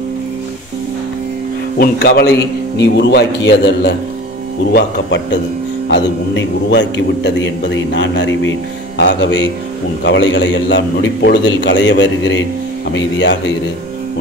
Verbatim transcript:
உன் கவலை நீ உருவாக்கியதல்ல, உருவாக்கப்பட்டது. அது உன்னை உருவாக்கி விட்டது என்பதை நான் அறிவேன். ஆகவே உன் கவலைகளை எல்லாம் நொடிப்பொழுதில் களைய வருகிறேன். அமைதியாக இரு.